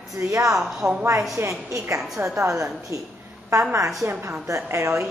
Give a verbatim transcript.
只要红外线一感测到人体，斑马线旁的 L E